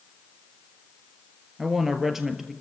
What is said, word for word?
I want our regiment to be